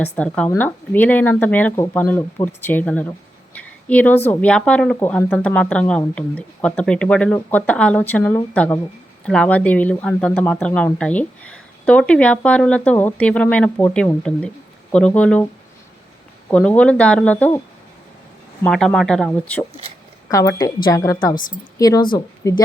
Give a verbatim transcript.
చేస్తారు. కావున వీలైనంత మేరకు పనులు పూర్తి చేయగలరు. ఈరోజు వ్యాపారులకు అంతంత మాత్రంగా ఉంటుంది. కొత్త పెట్టుబడులు, కొత్త ఆలోచనలు తగవు. లావాదేవీలు అంతంత మాత్రంగా ఉంటాయి. తోటి వ్యాపారులతో తీవ్రమైన పోటీ ఉంటుంది. కొనుగోలు కొనుగోలుదారులతో మాట మాట రావచ్చు. కాబట్టి జాగ్రత్త అవసరం. ఈరోజు విద్యా